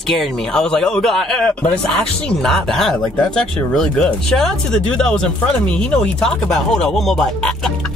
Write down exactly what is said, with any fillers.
scared me. I was like, oh god, eh. But it's actually not bad. Like, that's actually really good. Shout out to the dude that was in front of me. He know what he talk about. Hold on, one more bite.